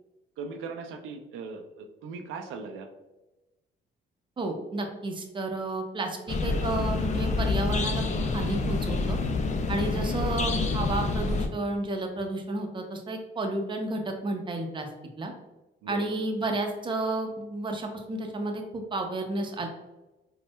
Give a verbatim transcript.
कमी करण्यासाठी अ, तुम्ही काय सल्ला द्याल? हो, नक्कीच. तर अ, प्लास्टिक एक अ, म्हणजे पर्यावरणाला खूप हानी पोहोचवतं आणि जसं हवा प्रदूषण, जलप्रदूषण होतं, तसं एक पॉल्युटंट घटक म्हणता येईल प्लास्टिकला बरोबर. आणि बऱ्याच अ, वर्षापासून त्याच्यामध्ये खूप अवेअरनेस आली